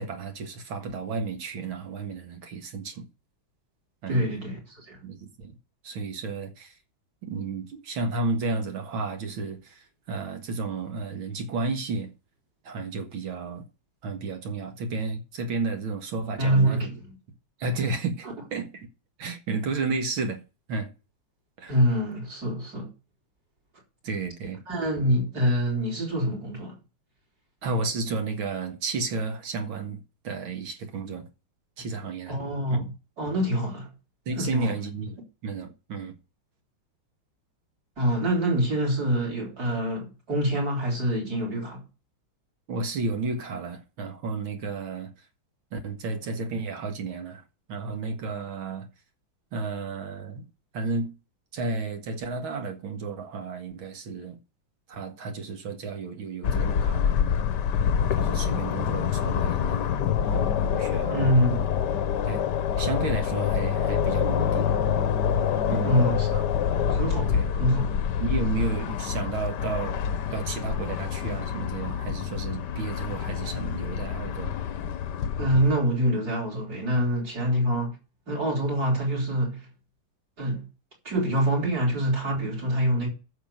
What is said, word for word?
把它就是发布到外面去，然后外面的人可以申请。嗯、对对对，是这样。所以说，你像他们这样子的话，就是呃这种呃人际关系好像就比较嗯比较重要。这边这边的这种说法叫那个啊，对，都是类似的，嗯嗯，是是。对对。那你呃你是做什么工作的？啊，我是做那个汽车相关的一些工作，汽车行业的，哦嗯哦，那挺好的，，sen- 那挺好 senior 的。engineer 那种，嗯。哦，那那你现在是有呃工签吗？还是已经有绿卡了？我是有绿卡了，然后那个，嗯，在在这边也好几年了，然后那个，呃，反正在在加拿大的工作的话，应该是他他就是说只要有有有这个绿卡，就是随便工作无所谓的，不需要，嗯对，相对来说还还比较稳定，嗯，嗯，是的，很好对。很好。你有没有想到到到其他国家去啊什么这样？还是说是毕业之后还是想留在澳洲？嗯，那我就留在澳洲呗。那其他地方，那澳洲的话，它就是，嗯，就比较方便啊。就是它，比如说它有那